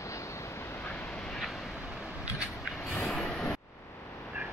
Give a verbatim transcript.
(no speech)